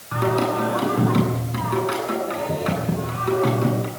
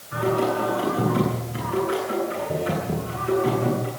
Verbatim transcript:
(no speech)